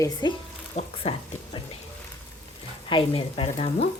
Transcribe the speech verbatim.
వేసి ఒకసారి తిప్పండి. హై మీద పెడదాము.